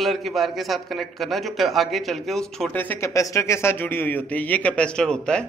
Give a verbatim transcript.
Colour की wire के साथ कनेक्ट करना है जो आगे चल के उस छोटे से कैपेसिटर के साथ जुड़ी हुई होती है। ये कैपेसिटर होता है